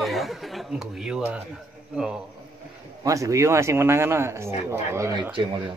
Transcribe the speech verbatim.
Guyu ah. Oh. Mas guyu masing menangan Mas. Oh, ngece malah.